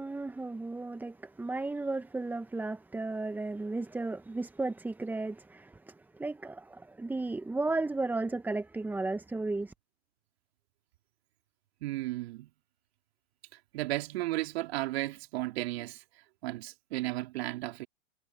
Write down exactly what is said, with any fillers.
Oh, like mine were full of laughter and whisper, whispered secrets. Like uh, the walls were also collecting all our stories. Hmm. The best memories were always spontaneous ones. We never planned of it.